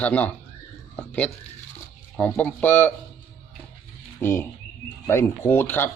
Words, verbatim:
ครับเนาะผักเพชรหอมป้อมเปอร์นี่ใบมะกรูดครับ